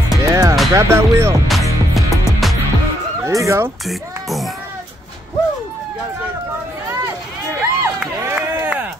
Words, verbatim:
Yeah, grab that wheel. There you go. Tick, boom. Yeah.